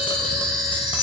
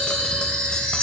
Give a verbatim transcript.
(no speech)